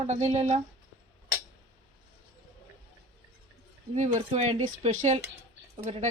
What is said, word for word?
അതിലല്ലോ ഇത് ഇവർക്ക് വേണ്ടി സ്പെഷ്യൽ ഇവരുടെ